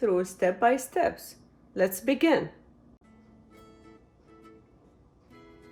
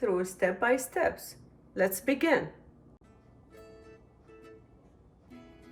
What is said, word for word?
through step by steps. Let's begin.